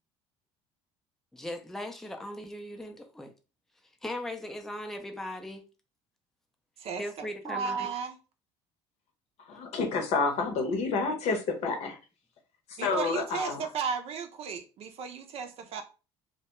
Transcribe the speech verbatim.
Just last year, the only year you didn't do it. Hand raising is on, everybody. Feel free to come on in. Testify. I'll kick us off. I believe I testify. Before So, you uh, testify, real quick, before you testify,